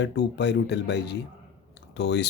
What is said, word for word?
To pi root L by जी। तो इस